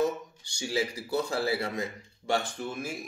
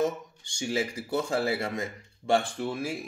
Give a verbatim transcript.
συλλεκτικό θα λέγαμε μπαστούνι.